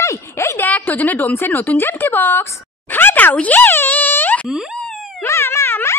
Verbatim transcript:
এই দেখ তোর জন্য ডোমসের নতুন জেমটি বক্স। হ্যাঁ দাও। ইয়ে মা মা মা